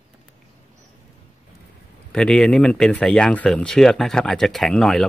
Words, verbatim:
พอดีอันนี้มันเป็นสายยางเสริมเชือกนะครับอาจจะแข็งหน่อยเรา